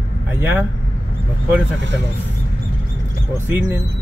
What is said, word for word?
allá los pones a que te los cocinen.